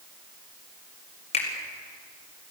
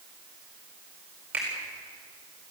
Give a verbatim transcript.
(no speech)